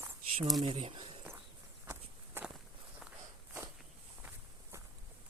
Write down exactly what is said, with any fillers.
شما میریم.